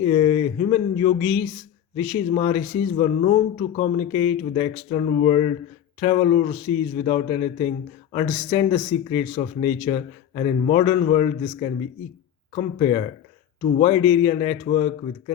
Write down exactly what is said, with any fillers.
uh, human yogis, rishis, maharisis were known to communicate with the external world, travel overseas without anything, understand the secrets of nature, and in modern world this can be compared to wide area network with